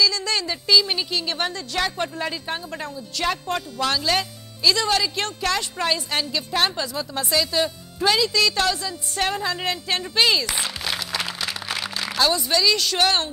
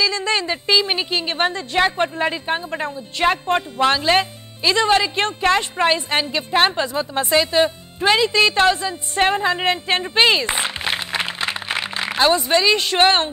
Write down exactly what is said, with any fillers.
இந்த டீம் இன்னைக்கு இங்க வந்து ஜாக்பாட் விளையாடி இருக்காங்க. பட் அவங்க ஜாக்பாட் வாங்கல. இது வரைக்கும் cash price and gift hampers மொத்தமா சேர்த்து twenty-three thousand seven hundred ten rupees. I was very sure